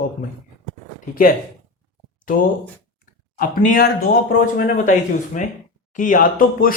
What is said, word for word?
Scope में, ठीक है। तो अपनी यार दो अप्रोच मैंने बताई थी उसमें कि या तो पुश